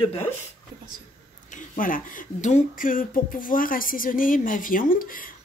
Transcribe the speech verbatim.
de bœuf. Voilà, donc euh, pour pouvoir assaisonner ma viande,